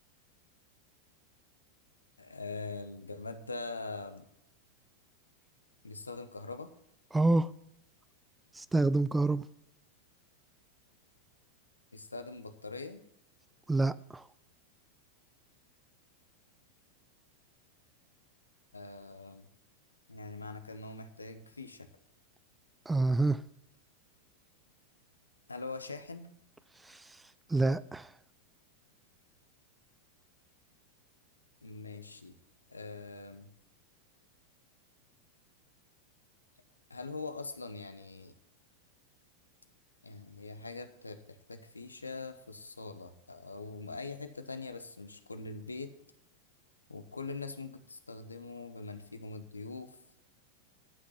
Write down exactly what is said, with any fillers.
آه، الجماد ده بيستخدم كهرباء. اه، استخدم كهرباء. بيستخدم بطارية. لا. آه، يعني معنى كده ان هو محتاج فيشة. اها. هل هو شاحن؟ لا. ماشي. آه، هل هو اصلا يعني يعني هي حاجة بت- بتحتاج فيشة في الصالة او اي حتة تانية بس مش كل البيت، وكل الناس ممكن تستخدمه بمن فيهم الضيوف.